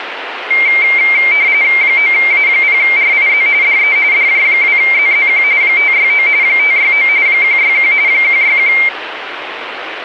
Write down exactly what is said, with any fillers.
(no speech)